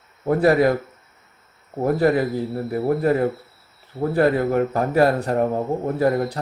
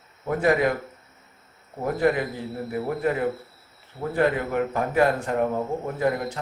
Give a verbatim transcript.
원자력, 원자력이 있는데 원자력, 원자력을 반대하는 사람하고 원자력을